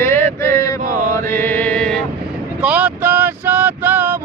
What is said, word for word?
মরে কত শত